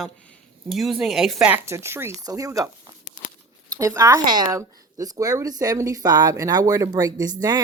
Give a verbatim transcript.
using a factor tree. So here we go. If I have the square root of seventy-five and I were to break this down,